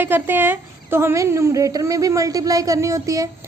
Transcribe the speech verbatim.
करते हैं तो हमें न्यूमरेटर में भी मल्टीप्लाई करनी होती है।